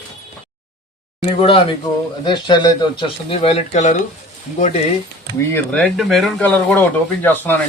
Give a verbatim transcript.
ఇది కూడా మీకు అదే స్టైల్ అయితే వచ్చేస్తుంది వైలెట్ కలర్. ఇంకోటి ఈ రెడ్ మెరూన్ కలర్ కూడా ఒకటి ఓపెన్ చేస్తున్నాను.